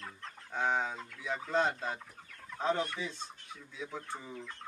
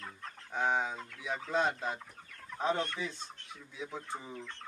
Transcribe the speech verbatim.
And we are glad that out of this, she'll be able to